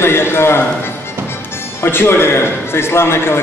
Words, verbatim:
яка очолює цей славний колектив.